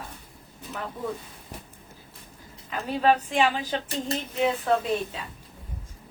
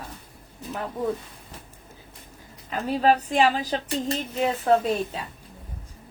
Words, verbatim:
মাবুদ, আমি ভাবছি আমার সবচেয়ে হিট ড্রেস হবে এটা।